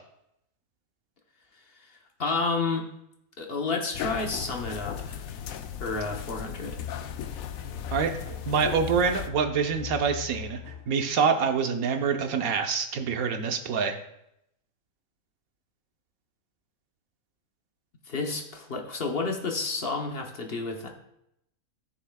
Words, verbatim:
Um, let's try sum it up for uh, four hundred. Alright. My Oberon, what visions have I seen? Methought I was enamored of an ass can be heard in this play. This play. So what does the sum have to do with that?